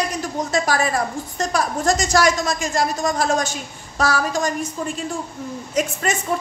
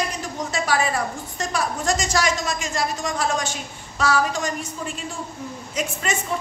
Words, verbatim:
কিন্তু বলতে পারে না, বুঝতে বোঝাতে চায় তোমাকে যে আমি তোমায় ভালোবাসি বা আমি তোমায় মিস করি, কিন্তু এক্সপ্রেস